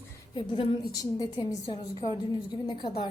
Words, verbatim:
Ve buranın içinde temizliyoruz. Gördüğünüz gibi ne kadar